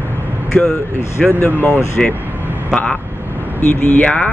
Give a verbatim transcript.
que je ne mangeais pas il y a